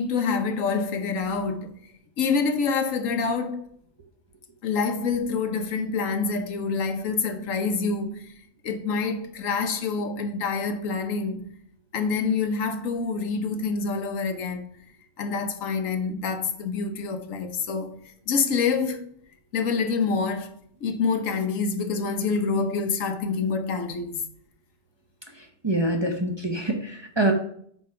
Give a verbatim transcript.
to have it all figured out. Even if you have figured out, life will throw different plans at you, life will surprise you, it might crash your entire planning, and then you'll have to redo things all over again. And that's fine, and that's the beauty of life. So just live, live a little more, eat more candies, because once you'll grow up, you'll start thinking about calories. Yeah, definitely. Uh,